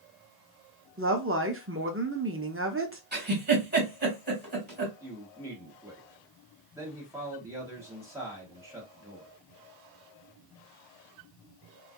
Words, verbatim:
Love life more than the meaning of it? You needn't wait. Then he followed the others inside and shut the door.